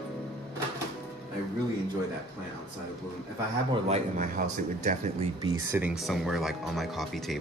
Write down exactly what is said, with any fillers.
I really enjoy that plant outside of bloom. If I had more light in my house, it would definitely be sitting somewhere like on my coffee table.